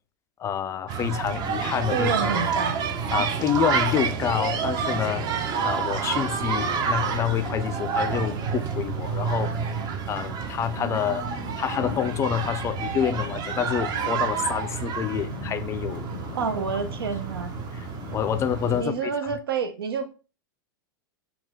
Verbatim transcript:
呃非常遗憾的就是啊费用又高，但是呢啊我讯息那那位会计师他就不回我，然后呃他他的他他的工作呢，他说一个月能完成，但是拖到了三四个月还没有。哇，我的天哪！我我真的我真的是非常。你是不是被你就